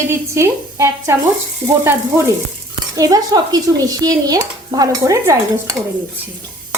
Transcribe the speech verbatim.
দিচ্ছি এক চামচ গোটা ধনে। এবার সব কিছু মিশিয়ে নিয়ে ভালো করে ড্রাই রোস্ট করে নিচ্ছি।